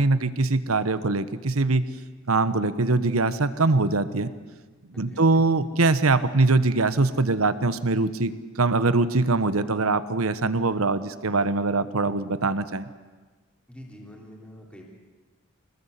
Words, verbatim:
कहीं न कहीं किसी कार्य को लेके, किसी भी काम को लेके जो जिज्ञासा कम हो जाती है, तो कैसे आप अपनी जो जिज्ञासा उसको जगाते हैं, उसमें रुचि कम अगर रुचि कम हो जाए, तो अगर आपको कोई ऐसा अनुभव रहा हो जिसके बारे में अगर आप थोड़ा कुछ बताना चाहें? जी, जीवन में ना कई